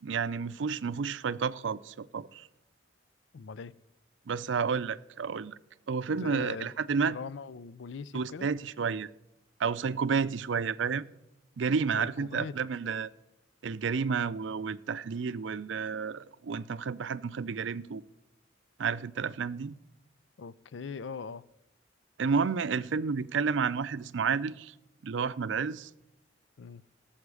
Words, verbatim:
يعني ما فيهوش ما فيهوش فايتات خالص يعتبر. امال ايه؟ بس هقول لك هقول لك هو فيلم إلى د- حد ما دراما وبوليسي وكده. تويستاتي شوية، أو سايكوباتي شوية، فاهم؟ جريمة، عارف أنت أفلام سايكوباتي. ال- الجريمة و- والتحليل وال... وأنت مخبي حد مخبي جريمته، عارف أنت الأفلام دي؟ اوكي، اه اه. المهم الفيلم بيتكلم عن واحد اسمه عادل، اللي هو أحمد عز. مم.